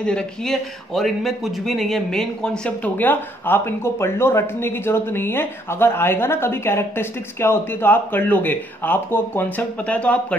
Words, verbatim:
दे रखी है और इनमें कुछ भी नहीं है। मेन कॉन्सेप्ट हो गया, आप इनको पढ़ लो, रटने की जरूरत नहीं है। अगर आएगा ना कभी कैरेक्टरिस्टिक्स क्या होती है तो आप कर लोगे, आपको कॉन्सेप्ट पता है तो आप कर